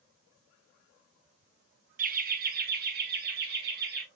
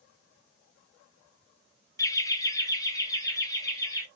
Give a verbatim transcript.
(no speech)